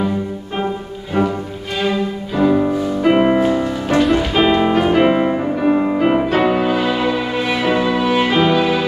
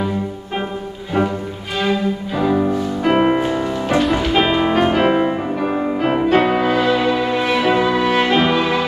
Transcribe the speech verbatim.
(no speech)